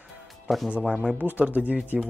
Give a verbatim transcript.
так называемый бустер до девяти